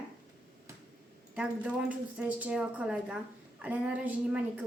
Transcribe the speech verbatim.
Tak, dołączył tutaj jeszcze jego kolega, ale na razie nie ma nikogo